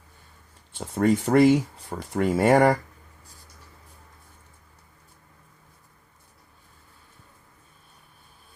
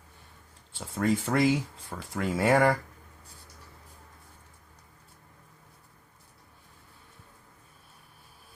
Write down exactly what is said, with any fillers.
It's a three three for three mana.